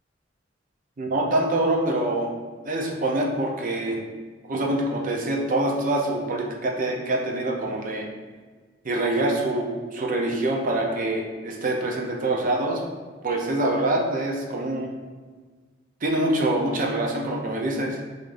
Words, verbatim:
No tanto, bro, pero he de suponer porque justamente como te decía, toda, toda su política te- que ha tenido como de irradiar su, su religión para que esté presente en todos lados, pues es la verdad, es como un- tiene mucho, mucha relación con lo que me dices.